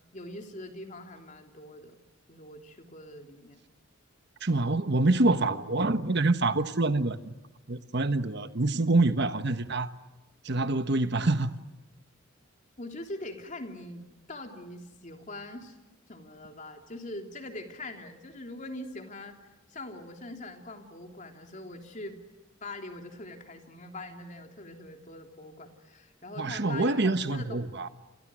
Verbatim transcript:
有意思的地方还蛮多的，就是我去过的里面。是吗？我我没去过法国，我感觉法国除了那个和那个卢浮宫以外，好像其他其他都都一般。我觉得这得看你到底喜欢什么了吧，就是这个得看人。就是如果你喜欢，像我，我是很喜欢逛博物馆的，所以我去巴黎我就特别开心，因为巴黎那边有特别特别多的博物馆，然后哇，是吗？它巴我也比较喜欢黎它真的都博物馆。